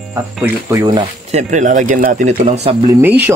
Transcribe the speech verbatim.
at tuyo-tuyo na. Siyempre, lalagyan natin ito ng sublimation.